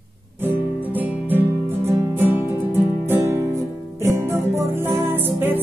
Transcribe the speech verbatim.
Brindo por las personas